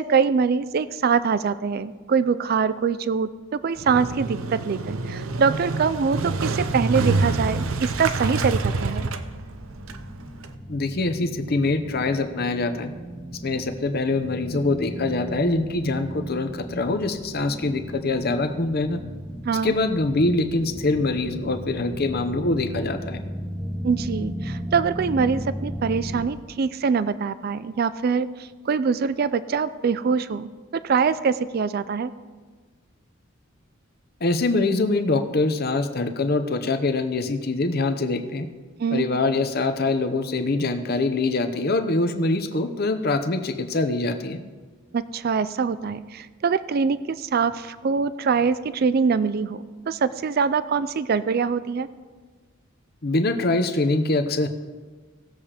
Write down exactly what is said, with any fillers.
कई मरीज एक साथ आ जाते हैं, कोई बुखार, कोई चोट, तो कोई सांस की दिक्कत लेकर। डॉक्टर कम हो तो किसे पहले देखा जाए, इसका सही तरीका क्या है? देखिए, ऐसी स्थिति में ट्रायल्स अपनाया जाता है। इसमें सबसे पहले उन मरीजों को देखा जाता है जिनकी जान को तुरंत खतरा हो, जैसे सांस की दिक्कत या ज़्यादा खून बहना। इसके हाँ। बाद गंभीर लेकिन स्थिर मरीज और फिर हल्के मामलों को देखा जाता है। जी। तो अगर कोई मरीज अपनी परेशानी ठीक से न बता पाए या फिर कोई बुजुर्ग या बच्चा बेहोश हो, तो ट्रायल्स कैसे किया जाता है? ऐसे मरीजों में डॉक्टर सांस, धड़कन और त्वचा के रंग जैसी चीज़ें ध्यान से देखते हैं। हम्म। परिवार या साथ आए लोगों से भी जानकारी ली जाती है और बेहोश मरीज को तुरंत प्राथमिक चिकित्सा दी जाती है। अच्छा, ऐसा होता है। तो अगर क्लिनिक के स्टाफ को ट्रायल्स की ट्रेनिंग न मिली हो, तो सबसे ज्यादा कौन सी गड़बड़ियां होती है? बिना ट्रायल्स ट्रेनिंग के अक्सर